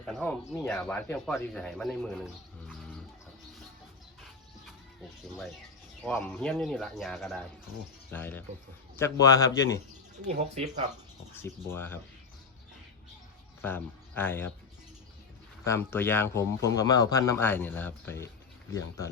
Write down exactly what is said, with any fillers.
คันห้องมีหญ้าหวานเพียงพอที่จะให้มันในมือหนึ่งนี่ชิมไว้อ้อมเฮี้ยนอยู่นี่ละหญ้าก็ได้ได้แล้วจักบัวครับอยู่นี่นี่หกสิบครับหกสิบบัวครับฟาร์มไอครับฟาร์มตัวอย่างผมผมกับมาเอาพันธุ์น้ำไอเนี่ยแหละครับไปเลี้ยงตอน